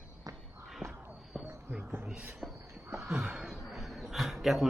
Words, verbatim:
Hey guys. Cat